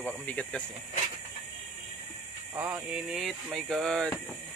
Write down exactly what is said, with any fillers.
Ang bigat kasi. Ah, ang init. My God.